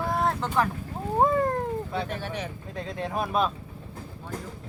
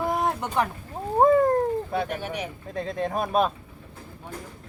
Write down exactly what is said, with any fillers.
เบิ่งก่อนไปแต่กระเด็นไปแต่กระเด็นฮ้อนบ่ฮ้อนอยู่